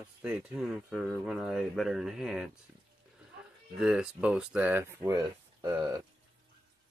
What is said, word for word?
Stay tuned for when I better enhance this bow staff with uh,